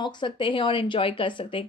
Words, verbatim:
सकते हैं और एंजॉय कर सकते हैं।